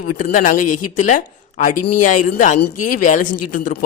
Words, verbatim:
விட்டுருந்தா நாங்கள் எகிப்தில் அடிமையாக இருந்து அங்கேயே வேலை செஞ்சுட்டு இருந்திருப்போம்.